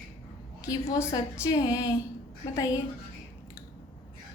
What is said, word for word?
कि वो सच्चे हैं? बताइए।